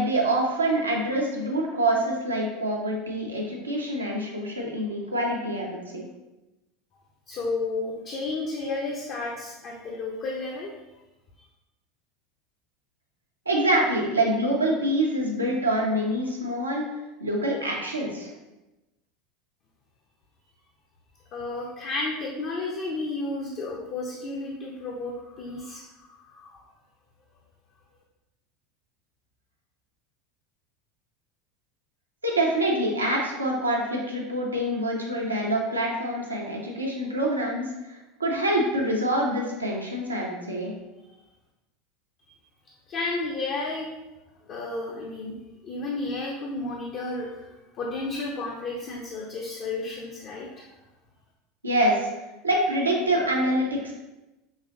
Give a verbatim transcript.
They often addressed root causes like poverty, education, and social inequality, I would say. So change really starts at the local level. Exactly, like global peace is built on many small local actions. Uh, can technology be used uh, positively to promote peace? See, definitely apps for conflict reporting, virtual dialogue platforms, and education programs could help to resolve these tensions, I would say. Can A I, uh, I mean, even A I could monitor potential conflicts and suggest solutions, right? Yes, like predictive analytics